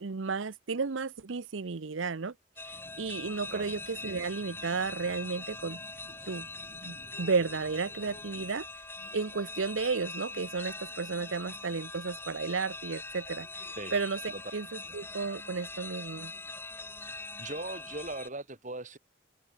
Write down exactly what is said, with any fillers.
más tienes más visibilidad, ¿no? Y y no creo yo que se vea limitada realmente con tu verdadera creatividad en cuestión de ellos, ¿no? Que son estas personas ya más talentosas para el arte y etcétera. Sí, Pero no sé qué total. piensas tú con con esto mismo. Yo yo la verdad te puedo decir